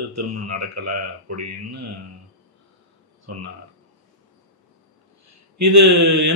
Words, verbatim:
திருமணம் நடக்கலை அப்படின்னு சொன்னார். இது